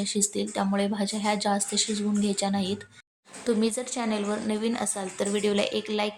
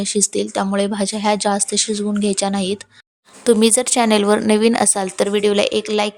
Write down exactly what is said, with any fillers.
शिजतील, त्यामुळे भाज्या ह्या जास्त शिजवून घ्यायच्या नाहीत. तुम्ही जर चॅनेलवर नवीन असाल तर व्हिडिओला एक लाईक